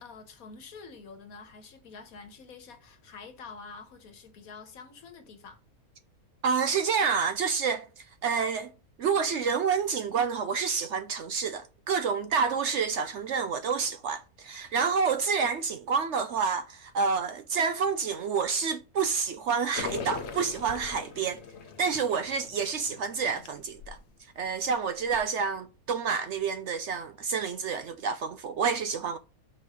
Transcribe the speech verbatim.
呃城市旅游的呢，还是比较喜欢去类似海岛啊，或者是比较乡村的地方？啊，是这样啊，就是呃，如果是人文景观的话，我是喜欢城市的，各种大都市、小城镇我都喜欢。然后自然景观的话，呃，自然风景我是不喜欢海岛，不喜欢海边，但是我是也是喜欢自然风景的。呃，像我知道像东马那边的像森林资源就比较丰富，我也是喜欢。